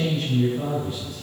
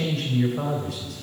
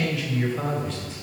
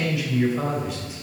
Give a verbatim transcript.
changing your father's